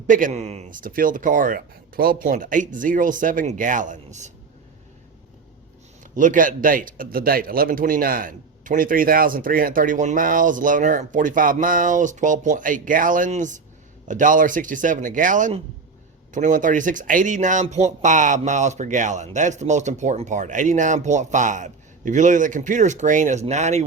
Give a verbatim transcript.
Biggins to fill the car up. twelve point eight zero seven gallons. Look at date. The date, eleven twenty-nine. twenty-three thousand three hundred thirty-one miles, eleven forty-five miles, twelve point eight gallons, one dollar sixty-seven a gallon, twenty-one thirty-six, eighty-nine point five miles per gallon. That's the most important part, eighty-nine point five. If you look at the computer screen, it's ninety-one.